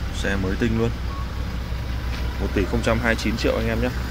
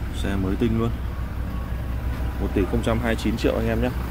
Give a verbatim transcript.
Xe mới tinh luôn. Một tỷ không trăm hai mươi chín triệu anh em nhé.